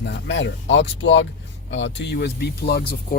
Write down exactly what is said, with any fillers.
not matter. Aux plug, uh, two U S B plugs, of course.